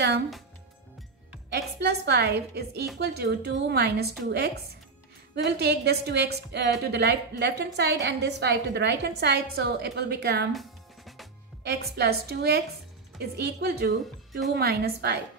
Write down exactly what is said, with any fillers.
term x plus five is equal to two minus two x. We will take this two x uh, to the left, left hand side and this five to the right hand side. So it will become x plus two x is equal to two minus five.